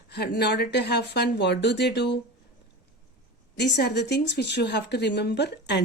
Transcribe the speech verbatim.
In order to have fun, what do they do? These are the things which you have to remember and